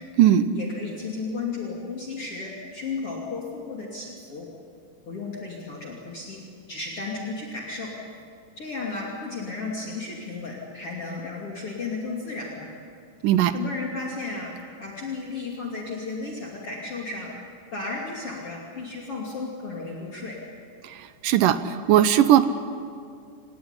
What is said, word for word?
嗯，也可以轻轻关注呼吸时胸口或腹部的起伏，不用特意调整呼吸，只是单纯的去感受。这样啊，不仅能让情绪平稳，还能让入睡变得更自然了。明白。很多人发现啊，把注意力放在这些微小的感受上，反而比想着必须放松更容易入睡。是的，我试过